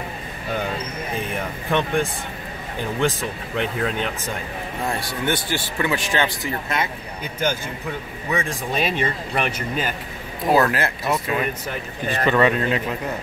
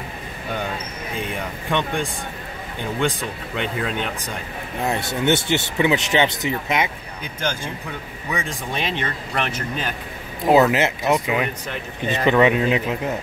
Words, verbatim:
uh, a uh, compass, and a whistle right here on the outside. Nice. And this just pretty much straps to your pack? It does. You can put it, wear it as a lanyard around your neck. Or, or neck. Okay. Throw it inside your pack. You just put it right on your neck like that.